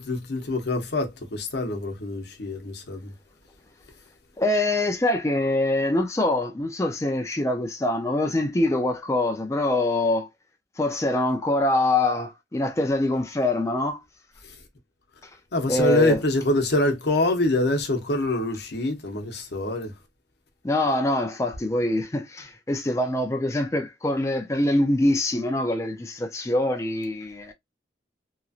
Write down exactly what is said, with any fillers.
l'ultimo che hanno fatto quest'anno proprio deve uscire, mi sa. Eh, sai che non so, non so se uscirà quest'anno, avevo sentito qualcosa, però forse erano ancora in attesa di conferma, no? Ah, forse l'aveva Eh, presa quando c'era il Covid e adesso ancora non è uscito, ma che storia. no, no, infatti poi queste vanno proprio sempre con le- per le lunghissime, no? Con le registrazioni.